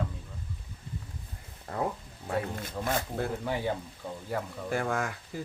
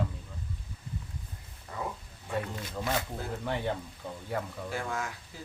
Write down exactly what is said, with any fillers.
เอาใบมือเขามาปูเป็นไม้ยำเขายำเขาแต่ว่าคือ